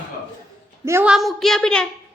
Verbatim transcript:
દેવા મૂકી આપીને